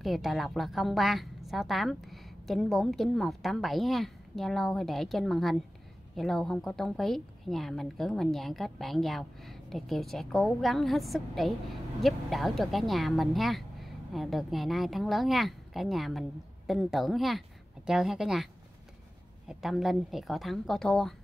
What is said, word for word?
Kiều Tài Lộc là không ba sáu tám chín bốn chín một tám bảy ha. Zalo thì để trên màn hình, Zalo không có tốn phí. Nhà mình cứ mình dạng kết bạn vào thì Kiều sẽ cố gắng hết sức để giúp đỡ cho cả nhà mình ha, à, được ngày nay thắng lớn ha. Cả nhà mình tin tưởng ha, mà chơi ha cả nhà. Tâm linh thì có thắng có thua.